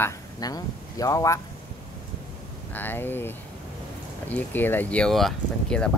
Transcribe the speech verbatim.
à, nắng gió quá. Đấy. Ở dưới kia là dừa, bên kia là